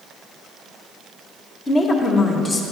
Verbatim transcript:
He made up her mind to